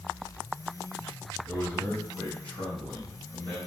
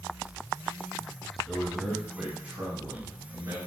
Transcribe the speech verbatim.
There was an earthquake trembling.